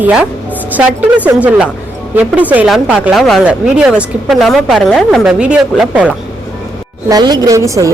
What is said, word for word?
சட்டுன்னு செஞ்சிடலாம். எப்படி செய்யலாம்னு பார்க்கலாம் வாங்க. வீடியோவை ஸ்கிப் பண்ணாம பாருங்க. நம்ம வீடியோக்குள்ள போலாம். நல்லி கிரேவி செய்ய